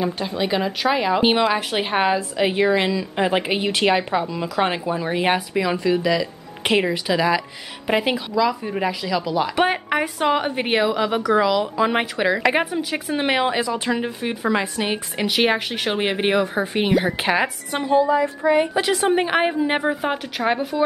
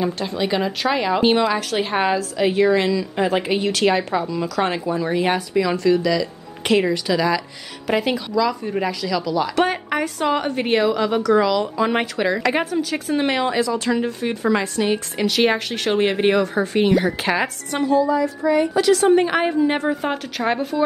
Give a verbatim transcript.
I'm definitely gonna try out. Nemo actually has a urine, uh, like a U T I problem, a chronic one, where he has to be on food that caters to that, but I think raw food would actually help a lot. But I saw a video of a girl on my Twitter. I got some chicks in the mail as alternative food for my snakes, and she actually showed me a video of her feeding her cats some whole live prey, which is something I have never thought to try before.